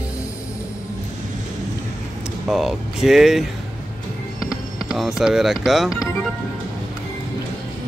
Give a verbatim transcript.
Ok. Vamos a ver acá.